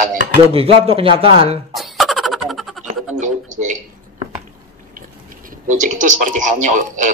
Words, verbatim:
logika atau kenyataan? Bukan, bukan logik. Logik itu seperti halnya uh,